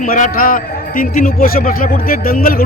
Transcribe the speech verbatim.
मराठा तीन तीन उपोषण बसला, कुठे दंगल